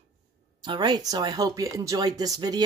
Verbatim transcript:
All right, so I hope you enjoyed this video.